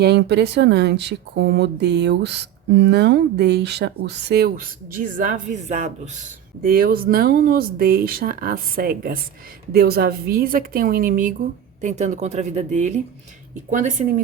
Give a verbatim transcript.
E é impressionante como Deus não deixa os seus desavisados. Deus não nos deixa às cegas. Deus avisa que tem um inimigo tentando contra a vida dele. E quando esse inimigo